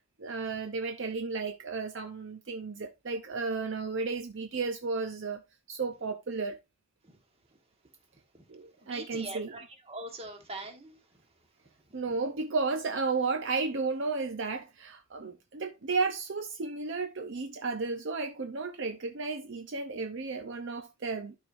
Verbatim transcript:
Uh, they were telling like uh, some things like uh, nowadays B T S was uh, so popular, I can B T S, say. are you also a fan? No, because uh, what I don't know is that um, they, they are so similar to each other, so I could not recognize each and every one of them.